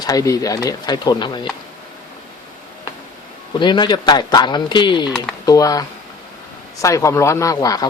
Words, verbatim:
ใช้ดีแต่อันนี้ใช้ทนทำอันนี้ตัวนี้น่าจะแตกต่างกันที่ตัวไส้ความร้อนมากกว่าครับ